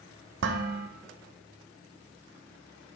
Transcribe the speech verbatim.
(no speech)